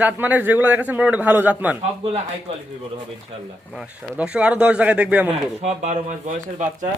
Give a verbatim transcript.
জাত মানে যেগুলো দেখাচ্ছেন মোটামুটি ভালো জাতমান, সবগুলো হাই কোয়ালিটির গরু হবে ইনশাআল্লাহ। মাশাআল্লাহ দর্শক আরো দশ জায়গায় দেখবে এমন গরু, সব বারো মাস বয়সের বাচ্চা,